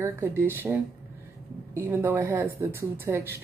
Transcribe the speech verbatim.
condition, even though it has the two textures.